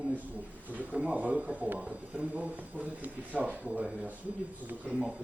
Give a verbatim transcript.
Зокрема, Велика Палата підтримувала цю позицію, і ця колегія суддів, це, зокрема,